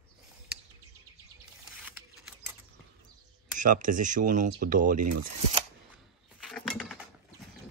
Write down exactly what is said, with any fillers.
șaptezeci și unu cu două liniuțe.